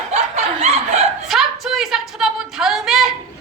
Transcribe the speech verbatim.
삼 초 이상 쳐다본 다음에